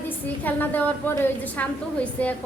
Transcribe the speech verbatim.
দিছি খেলনা দেওয়ার পরে ওই যে শান্ত হয়েছে।